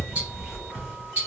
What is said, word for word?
(no speech)